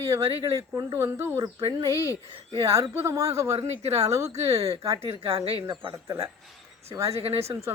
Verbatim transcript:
வரிகளை கொண்டு வந்து ஒரு பெண்ணை அற்புதமாக வர்ணிக்கிற அளவுக்கு காட்டியிருக்காங்க இந்த படத்தில். சிவாஜி கணேசன் சொல்